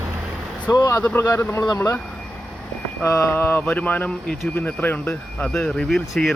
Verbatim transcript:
So അത് പ്രകാരം നമ്മൾ നമ്മൾ വരുമാനം യൂട്യൂബിൽ നിന്ന് എത്രയുണ്ട് അത് റിവീൽ ചെയ്യരുത്.